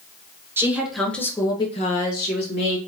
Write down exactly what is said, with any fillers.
She had come to school because she was made